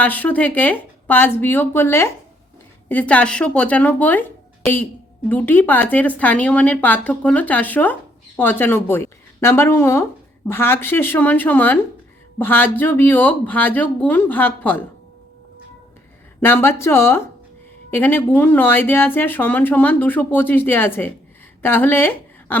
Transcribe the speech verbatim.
পাঁচশো থেকে পাঁচ বিয়োগ করলে এই যে চারশো পঁচানব্বই, এই দুটি পাঁচের স্থানীয় মানের পার্থক্য হলো চারশো পঁচানব্বই। নাম্বার ও ভাগশেষ সমান সমান ভাজ্য বিয়োগ ভাজক গুণ ভাগফল। নাম্বার চ এখানে গুণ নয় দেওয়া আছে আর সমান সমান দুশো পঁচিশ দেওয়া আছে, তাহলে